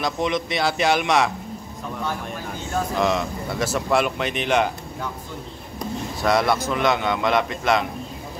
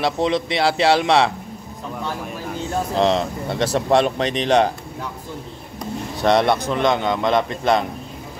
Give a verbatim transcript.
Napulot ni Ate Alma. Sampaloc, Maynila. Ah, taga Sampaloc, Maynila. Lacson. Sa Lacson lang, ah, malapit lang.